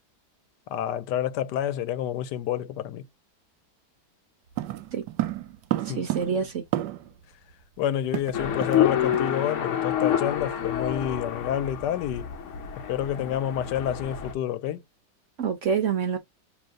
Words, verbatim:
a entrar a esta playa sería como muy simbólico para mí. Sí, sí, sería así. Bueno, Judy, ha sido un placer hablar contigo hoy. Me gustó esta charla, fue muy amigable y tal, y espero que tengamos más charlas así en el futuro, ¿ok? Ok, también lo